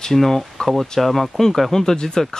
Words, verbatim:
ちのかぼちゃ、まあ、今回本当実は